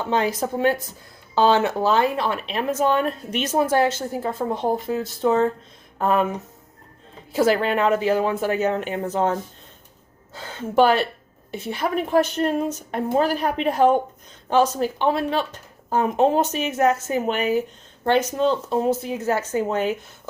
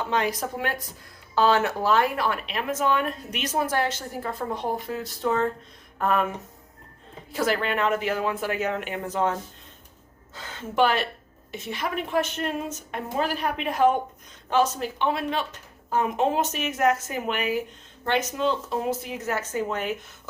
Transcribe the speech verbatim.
my supplements online on Amazon. These ones I actually think are from a Whole Foods store um, because I ran out of the other ones that I get on Amazon. But if you have any questions, I'm more than happy to help. I also make almond milk um, almost the exact same way, rice milk almost the exact same way.